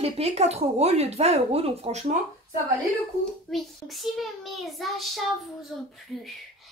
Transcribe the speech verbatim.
Je l'ai payé quatre euros au lieu de vingt euros, donc franchement, ça valait le coup. Oui, donc si mes achats vous ont plu,